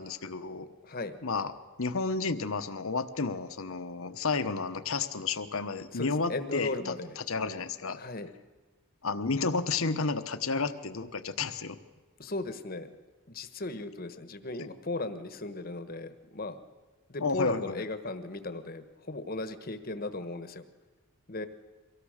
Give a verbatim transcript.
ですけど、はい、まあ日本人ってまあその終わってもその最後のあのキャストの紹介まで見終わってた立ち上がるじゃないですか。はい、あの見終わった瞬間なんか立ち上がってどっか行っちゃったんですよ。そうですね。実を言うとですね、自分今ポーランドに住んでるので、まあでポーランドの映画館で見たのでほぼ同じ経験だと思うんですよ。で